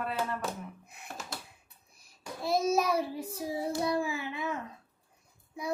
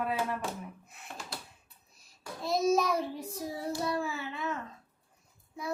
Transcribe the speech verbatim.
പറയാനാ പറഞ്ഞേ. എല്ലാവർക്കും സുഖമാണോ?